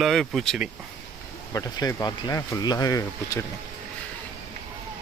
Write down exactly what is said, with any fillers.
ஃபுல்லாகவே பூச்செடி. பட்டர்ஃப்ளை பார்க்கல, ஃபுல்லாகவே பூச்செடி.